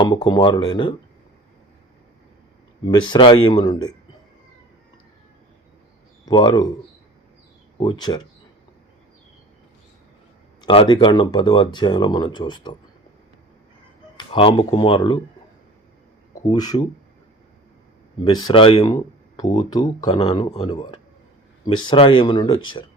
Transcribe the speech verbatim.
ఆమె కుమారులైన మిస్రాయిము నుండి వారు వచ్చారు. ఆదికాండం పదవ అధ్యాయంలో మనం చూస్తాం. హాము కుమారులు కూషు, మిస్రాయిము, పూతు, కనాను అనువారు మిస్రాయిము నుండి వచ్చారు.